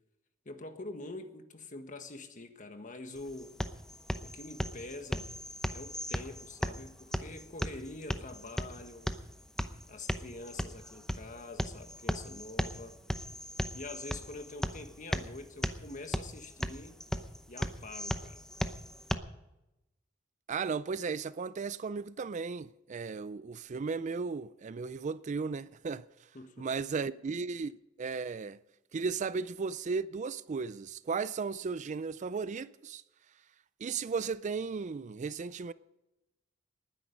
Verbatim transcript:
Eu procuro muito filme pra assistir, cara, mas o, o que me pesa é o tempo, sabe? Porque correria, trabalho, as crianças aqui em casa, sabe? Criança nova. E às vezes quando eu tenho um tempinho à noite, eu começo a assistir e apago, cara. Ah, não, pois é, isso acontece comigo também. É, o, o filme é meu, é meu Rivotril, né? Mas aí, é, queria saber de você duas coisas. Quais são os seus gêneros favoritos? E se você tem recentemente